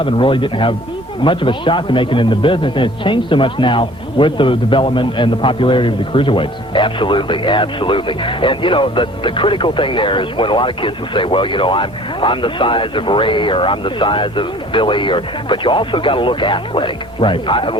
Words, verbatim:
and really didn't have much of a shot to making it in the business, and it's changed so much now with the development and the popularity of the cruiserweights. Absolutely, absolutely. And, you know, the, the critical thing there is when a lot of kids will say, well, you know, I'm I'm the size of Ray or I'm the size of Billy, or but you also got to look athletic. Right. I,